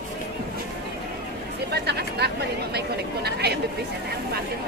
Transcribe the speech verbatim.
Di ba nakastak, may connect ko na kaya bibisa na ang bakit